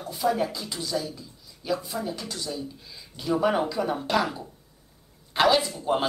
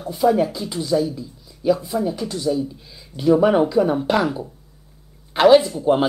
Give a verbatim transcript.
kufanya kitu zaidi, ya kufanya kitu zaidi. Ndio maana ukiwa na mpango hawezi kukuhamasisha.